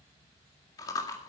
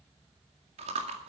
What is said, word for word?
(no speech)